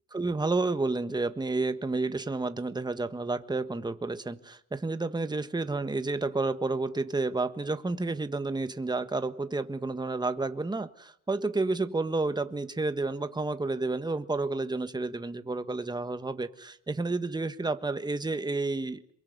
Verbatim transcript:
খুবই ভালোভাবে বললেন যে আপনি এই একটা মেডিটেশনের মাধ্যমে দেখা যায় আপনার রাগটাকে কন্ট্রোল করেছেন। এখন যদি আপনাকে জিজ্ঞেস করি ধরেন এই যে এটা করার পরবর্তীতে বা আপনি যখন থেকে সিদ্ধান্ত নিয়েছেন যে আর কারো প্রতি আপনি কোন ধরনের রাগ রাখবেন না। হয়তো কেউ কিছু করলো ওইটা আপনি ছেড়ে দিবেন বা ক্ষমা করে দিবেন এবং পরকালের জন্য ছেড়ে দিবেন যে পরকালে যা হওয়ার হবে। এখানে যদি জিজ্ঞেস করি আপনার এই যে এই